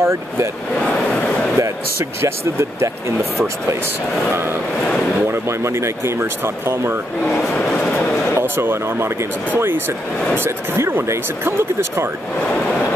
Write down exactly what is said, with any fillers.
card that that suggested the deck in the first place. Uh, one of my Monday Night Gamers, Todd Palmer, also an Armada Games employee, said, was at the computer one day, he said, come look at this card.